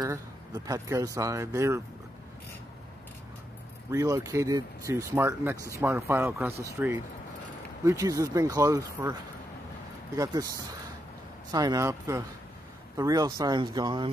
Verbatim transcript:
The Petco side, they're relocated to Smart, next to Smart and Final across the street. Lucci's has been closed for, they got this sign up, the, the real sign's gone.